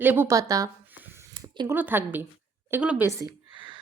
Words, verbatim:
লেবু পাতা, এগুলো থাকবেই, এগুলো বেসিক।